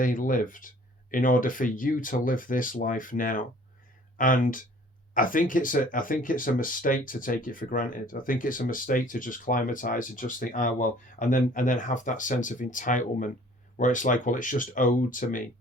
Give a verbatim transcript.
they lived in order for you to live this life now. And I think it's a I think it's a mistake to take it for granted. I think it's a mistake to just climatize and just think, ah, well, and then and then have that sense of entitlement where it's like, well, it's just owed to me.